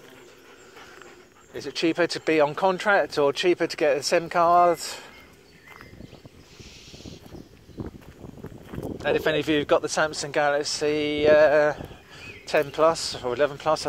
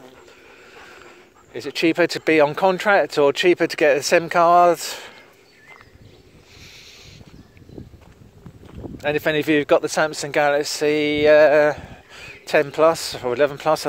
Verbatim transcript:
Is it cheaper to be on contract or cheaper to get a SIM card? And if any of you have got the Samsung Galaxy uh, ten plus or eleven plus,